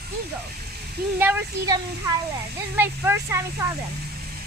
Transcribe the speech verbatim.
seagulls. You never see them in Thailand. This is my first time I saw them.